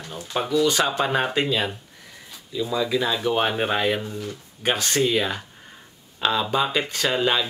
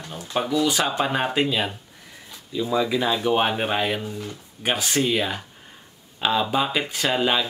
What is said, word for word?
Ano, pag-uusapan natin yan, yung mga ginagawa ni Ryan Garcia, uh, bakit siya lagi